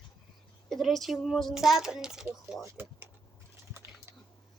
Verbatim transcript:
До речі, можна, да, в принципі, хватить.